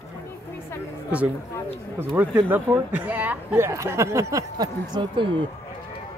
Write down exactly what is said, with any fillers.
twenty-three seconds. Was it, was it worth getting up for it? Yeah. Yeah. I think so too.